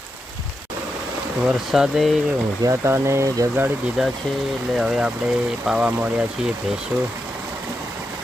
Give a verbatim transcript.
વરસાદે ઊંઘ્યા હતા ને જગાડી દીધા છે એટલે હવે આપણે પાવા મળ્યા છીએ ભેંસો.